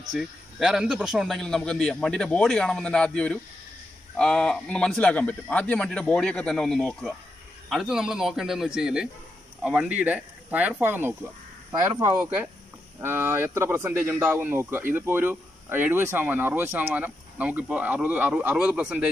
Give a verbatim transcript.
വേറെ എന്ത് പ്രശ്നം ഉണ്ടെങ്കിലും നമുക്ക് എന്ത് ചെയ്യാം, വണ്ടിയുടെ ബോഡി കാണുമ്പോൾ തന്നെ ആദ്യം ഒരു ഒന്ന് മനസ്സിലാക്കാൻ പറ്റും. ആദ്യം വണ്ടിയുടെ ബോഡിയൊക്കെ തന്നെ ഒന്ന് നോക്കുക. അടുത്ത് നമ്മൾ നോക്കേണ്ടതെന്ന് വെച്ച് കഴിഞ്ഞാൽ വണ്ടിയുടെ ടയർ ഭാഗം നോക്കുക. ടയർ ഭാഗമൊക്കെ എത്ര പെർസെൻറ്റേജ് ഉണ്ടാകും നോക്കുക. ഇതിപ്പോൾ ഒരു എഴുപത് ശതമാനം അറുപത് ശതമാനം നമുക്കിപ്പോൾ അറുപത് അറുപത് പെർസെൻറ്റേജ്